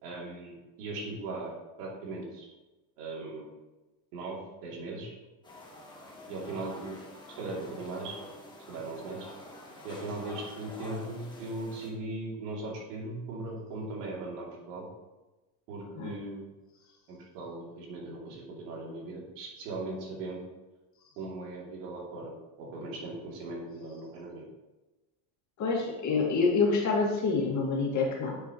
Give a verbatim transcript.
Um, e eu estive lá praticamente um, nove, dez meses, e ao final de, se calhar um pouquinho mais, se calhar onze meses, e ao final deste tempo eu decidi não só despedir-me, como, como também abandonar Portugal, Hum, porque em Portugal, infelizmente, eu não consigo continuar a minha vida, especialmente sabendo como é a vida lá fora, ou pelo menos tendo conhecimento no, no Reino Unido. Pois, eu, eu, eu gostava de sair, o meu marido é que não.